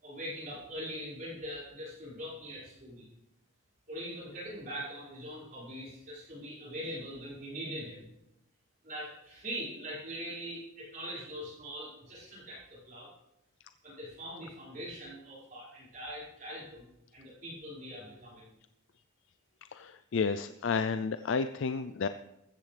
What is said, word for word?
or waking up early in winter just to drop me at school, or even cutting back on his own hobbies just to be available when we needed him. And I feel like we really acknowledge those small, consistent acts of love, but they form the foundation of our entire childhood and the people we are becoming. Yes, and I think that